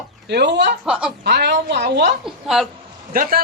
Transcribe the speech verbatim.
એવું હા હું આવું જતા